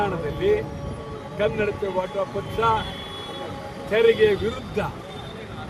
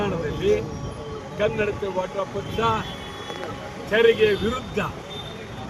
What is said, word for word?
ಕನ್ನಡತೆ ವಾಟ ಪಕ್ಷ ತೆರಿಗೆ ವಿರುದ್ಧ